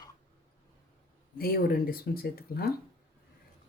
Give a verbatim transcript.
நெய் ஒரு ரெண்டு ஸ்பூன் சேர்த்துக்கலாம்.